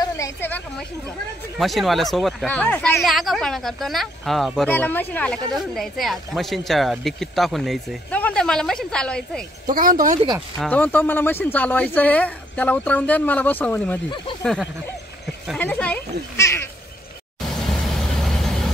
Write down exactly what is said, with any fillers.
machine वाल्या सोबत का आगाऊपणा करतो ना हा बरोबर मशीन वाल्या धरून द्यायचंय आता मशीनच्या डिक्कीत टाकून न्यायचंय तो म्हणतोय मला मशीन चालवायचंय तो काय म्हणतो माहिती का तो म्हणतो मला मशीन चालवायचंय त्याला उतरवून दे मला बसवणी मध्ये